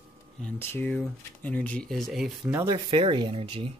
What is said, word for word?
And two energy is a, another fairy energy.